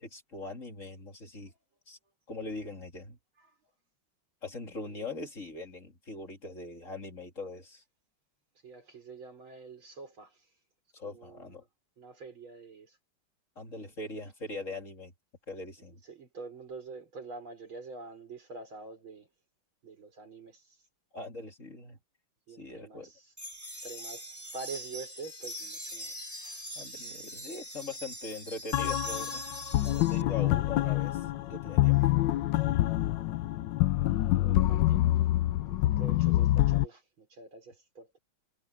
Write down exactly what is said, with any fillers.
expo anime, no sé si, cómo le digan allá. Hacen reuniones y venden figuritas de anime y todo eso. Sí, aquí se llama el Sofa. Es Sofa, ah, como no. una feria de eso. Ándale, feria, feria de anime, acá le dicen. Sí, y todo el mundo, se- pues la mayoría se van disfrazados de, de los animes. Ándale, sí, Y sí, entre recuerdo. más, entre más parecido estés, pues mucho mejor. Ándale, sí, son bastante entretenidas, la verdad. Hemos ido a uno una vez, yo tenía tiempo. Bueno, Martín, provechosa esta charla. Muchas gracias por tu